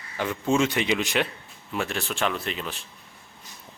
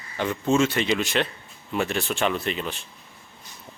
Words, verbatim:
હવે પૂરું થઈ ગયેલું છે, મદ્રેસો ચાલુ થઈ ગયેલો છે.